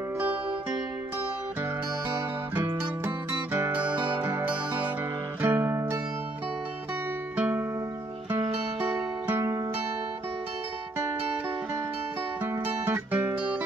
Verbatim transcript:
(no speech)